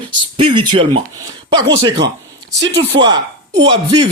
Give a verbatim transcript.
spirituellement. Par conséquent, si toutefois ou à vivre